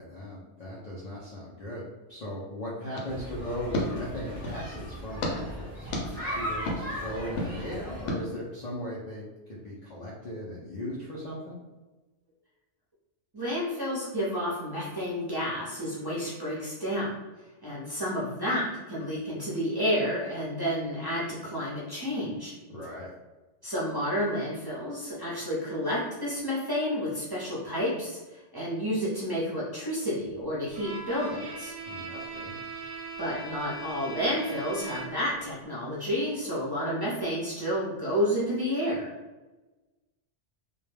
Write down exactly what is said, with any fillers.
That, that does not sound good. So what happens to those methane gases from go in the air, or is there some way they could be collected and used for something? Landfills give off methane gas as waste breaks down, and some of that can leak into the air and then add to climate change. Right. Some modern landfills actually collect this methane with special pipes and use it to make electricity or to heat buildings. Mm, that's good. But not all landfills have that technology, so a lot of methane still goes into the air.